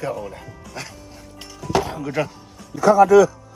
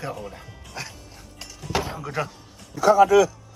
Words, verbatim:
太欧了，来，看个证，你看看这